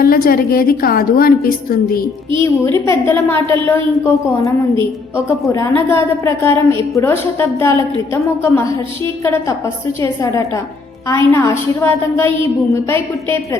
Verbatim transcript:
వల్ల జరిగేది కాదు అనిపిస్తుంది. ఈ ఊరి పెద్దల మాటల్లో ఇంకో కోణం ఉంది. ఒక పురాణ గాథ ప్రకారం ఎప్పుడో శతాబ్దాల క్రితం ఒక మహర్షి ఇక్కడ తపస్సు చేశాడట. ఆయన ఆశీర్వాదంగా ఈ భూమిపై పుట్టే